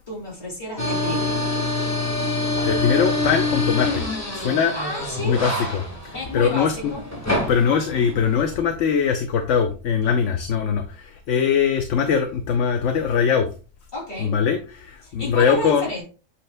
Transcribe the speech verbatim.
tú me ofrecieras el dinero. El dinero, pan con tomate. Suena ah, ¿sí? muy básico. Es pero, muy no básico. Es, pero, no es, eh, pero no es tomate así cortado en láminas, no, no, no. Es tomate, toma, tomate rallado. Ok. ¿Vale? ¿Y rallado con...